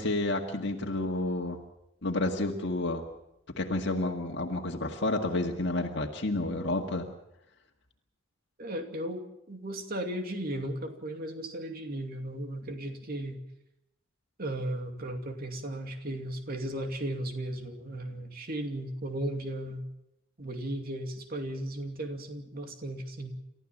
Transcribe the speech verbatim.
Você aqui dentro do, no Brasil, tu, tu quer conhecer alguma, alguma coisa para fora, talvez aqui na América Latina ou Europa? É, eu gostaria de ir, nunca fui, mas gostaria de ir. Eu não acredito que, para pensar, acho que os países latinos mesmo, eh, Chile, Colômbia, Bolívia, esses países me interessam bastante, assim.